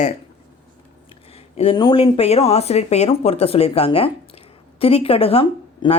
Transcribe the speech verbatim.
இந்த நூலின் பெயரும் ஆசிரியர் பெயரும் பொருத்த சொல்லியிருக்காங்க. திரிகடுகம்